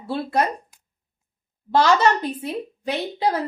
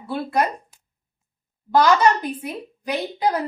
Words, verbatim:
குல்கந்த். பாதாம் பீஸின் வெயிட்ட வந்து